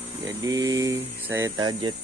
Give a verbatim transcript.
Jadi saya target